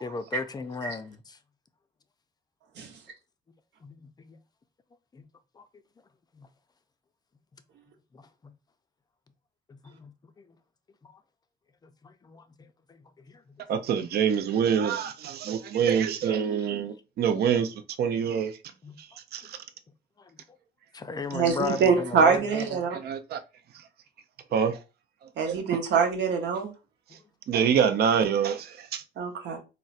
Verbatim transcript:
Gave up thirteen runs. I took James Williams, Williams, no Williams for twenty yards. Has he been targeted at all? Huh? Has he been targeted at all? Yeah, he got nine yards. Okay.